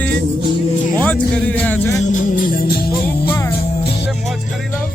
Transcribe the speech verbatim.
મોજ કરી રહ્યા છે તો ઉપર મોજ કરી લો.